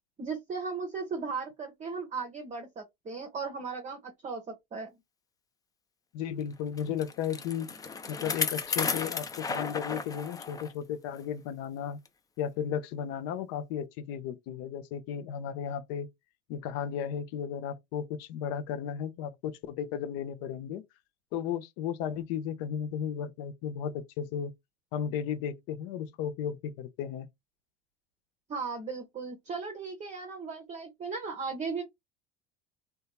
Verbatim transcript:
जिससे हम उसे सुधार करके हम आगे बढ़ सकते हैं और हमारा काम अच्छा हो सकता है। जी, बिल्कुल, मुझे लगता है कि मतलब एक अच्छे से आपको काम करने के लिए ना छोटे-छोटे टारगेट बनाना या फिर लक्ष्य बनाना वो काफ़ी अच्छी चीज़ होती है। जैसे कि हमारे यहाँ पे ये कहा गया है कि अगर आपको कुछ बड़ा करना है तो आपको छोटे कदम लेने पड़ेंगे। तो वो स वो सारी चीज़ें कहीं न कहीं वर्क लाइफ में बहुत अच्छे से हम डेली देखते हैं और उसका उपयोग भी करते हैं। हाँ, बिल्कुल। चलो ठीक है यार, हम वर्क लाइफ पे ना आगे भी